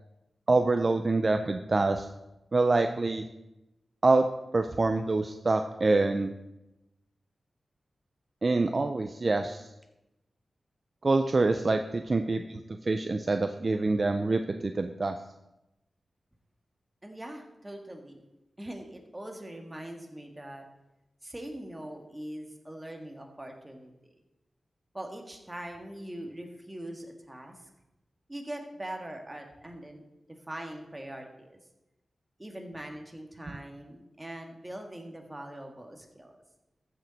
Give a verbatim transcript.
Overloading them with tasks will likely outperform those stuck in in always yes. Culture is like teaching people to fish instead of giving them repetitive tasks. And yeah, totally. And it also reminds me that saying no is a learning opportunity. Well, each time you refuse a task, you get better at identifying priorities, even managing time and building the valuable skills.